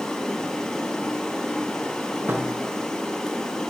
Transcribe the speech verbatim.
(no speech)